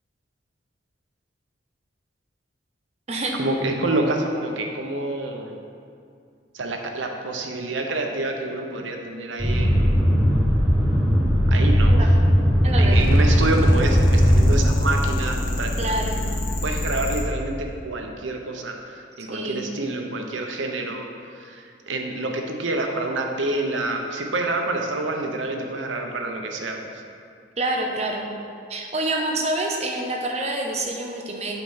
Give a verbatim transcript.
Como que es con lo caso, como que como, o sea, la, ca- la posibilidad creativa que uno podría tener ahí en, ahí, ¿no? ¿En En, en un dónde? estudio como ese, pues teniendo esas máquinas, para que Claro, puedes grabar literalmente cualquier cosa, en cualquier estilo, en sí. cualquier género, en lo que tú quieras, para una pela. Si puedes grabar para Star Wars, literalmente puedes grabar para lo que sea, pues. Claro, claro. Oye, amor, ¿sabes? En la carrera de diseño multimedia